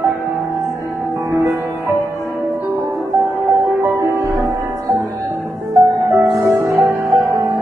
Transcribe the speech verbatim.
(no speech)